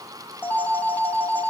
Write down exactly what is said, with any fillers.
(no speech)